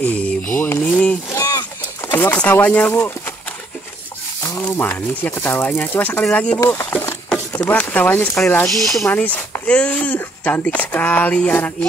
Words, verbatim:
Ibu ini. Coba ketawanya, Bu. Oh, manis ya ketawanya. Coba sekali lagi, Bu. Coba ketawanya sekali lagi, itu manis. Eh, uh, cantik sekali ya anak ini.